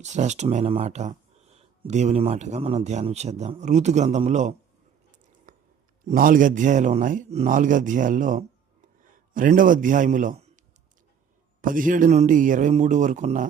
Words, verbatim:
శ్రేష్టమైన మాట దేవుని మాటగా మనం ధ్యానం చేద్దాం. రూతు గ్రంథంలో నాలుగు అధ్యాయాలు ఉన్నాయి. నాలుగు అధ్యాయాల్లో రెండవ అధ్యాయములో పదిహేడు నుండి ఇరవై మూడు వరకు ఉన్న